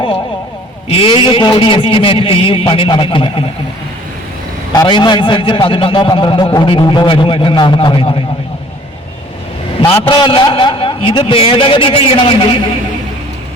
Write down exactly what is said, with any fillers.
ഏഴ് കോടി എസ്റ്റിമേറ്റിൽ ഈ പണി നടക്കില്ല. പറയുന്ന അനുസരിച്ച് പതിനൊന്നോ പന്ത്രണ്ടോ കോടി രൂപ വരും എന്നാണ് പറയുന്നത്. മാത്രമല്ല ഇത് ഭേദഗതി ചെയ്യണമെങ്കിൽ